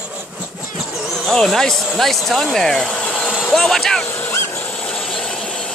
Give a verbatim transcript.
Oh, nice, nice tongue there. Whoa, watch out!